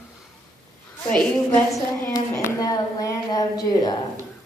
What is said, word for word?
But you, Bethlehem, in the land of Judah,